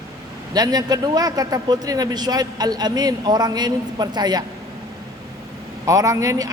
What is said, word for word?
Dan yang kedua, kata putri Nabi Syuaib, Al-Amin, orangnya ini dipercaya. Orangnya ini